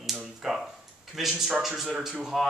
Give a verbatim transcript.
You know, you've got commission structures that are too high.